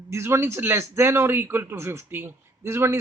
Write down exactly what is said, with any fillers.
This one is less than or equal to fifty. This one is